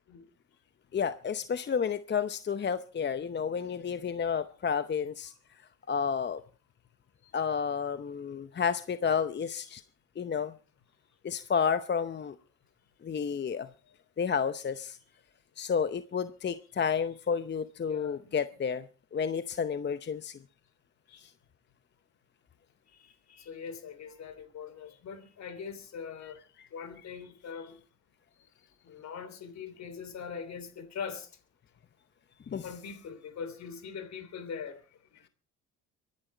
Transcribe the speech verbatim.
Yeah, especially when it comes to healthcare. You know, when you live in a province, uh, um, hospital is, you know, is far from the the houses, so it would take time for you to get there when it's an emergency. So yes, I guess that important. as- But I guess uh, one thing from non-city places are, I guess, the trust on people, because you see the people there.